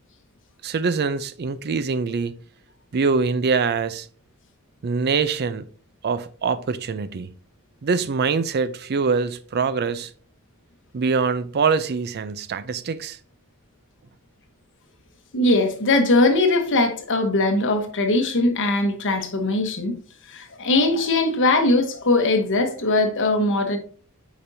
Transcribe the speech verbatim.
Citizens increasingly view India as nation of opportunity. This mindset fuels progress beyond policies and statistics. Yes, the journey reflects a blend of tradition and transformation. Ancient values coexist with a modern